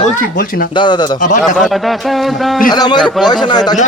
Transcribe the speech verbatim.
বলছি বলছি না দাদা দাদা আবার আমাদের পয়সা নাই